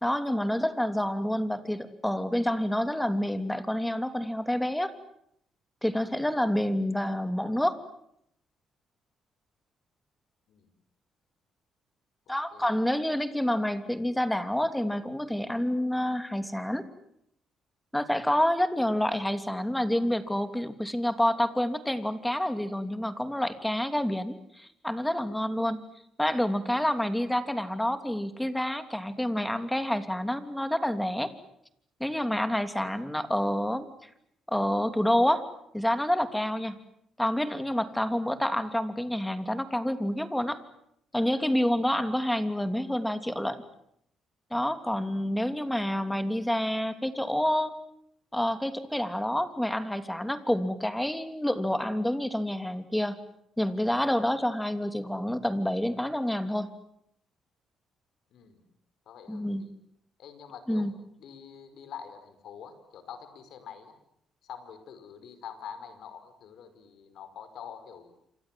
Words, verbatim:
Đó, nhưng mà nó rất là giòn luôn và thịt ở bên trong thì nó rất là mềm, tại con heo nó con heo bé bé á, thịt nó sẽ rất là mềm và bọng nước. Đó, còn nếu như đến khi mà mày định đi ra đảo á, thì mày cũng có thể ăn ờ, hải sản. Nó sẽ có rất nhiều loại hải sản mà riêng biệt của ví dụ của Singapore, tao quên mất tên con cá là gì rồi, nhưng mà có một loại cá cá biển ăn nó rất là ngon luôn. Và được một cái là mày đi ra cái đảo đó thì cái giá cả khi mày ăn cái hải sản đó nó rất là rẻ. Nếu như mày ăn hải sản ở ở thủ đô á thì giá nó rất là cao nha. Tao không biết nữa, nhưng mà tao hôm bữa tao ăn trong một cái nhà hàng giá nó cao kinh khủng khiếp luôn á. Tao nhớ cái bill hôm đó ăn có hai người mới hơn ba triệu lận. Đó, còn nếu như mà mày đi ra cái chỗ ờ, cái chỗ cái đảo đó mày ăn hải sản nó cùng một cái lượng đồ ăn giống như trong nhà hàng kia, nhưng mà cái giá đâu đó cho hai người chỉ khoảng tầm bảy đến tám trăm ngàn thôi. Ừ, có vẻ Ừ. hợp lý. Ê, nhưng mà Ừ. kiểu đi đi lại ở thành phố á, kiểu tao thích đi xe máy á, xong rồi tự đi khám phá này nọ các thứ rồi thì nó có cho kiểu